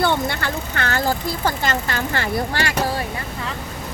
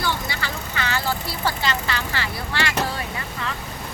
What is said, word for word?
ลมนะคะลูกค้ารถที่คนกลางตามหาเยอะมากเลยนะคะ